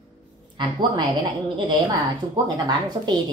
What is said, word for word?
Hàn Quốc này, cái này những cái ghế mà Trung Quốc người ta bán trên Shopee thì